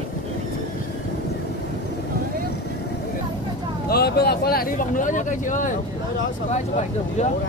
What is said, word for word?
Rồi bây giờ quay lại đi vòng nữa nha các anh chị ơi. Quay chụp ảnh được chưa?